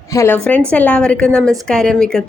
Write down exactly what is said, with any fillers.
Hello friends, എല്ലാവർക്കും നമസ്കാരം. വികത്ത്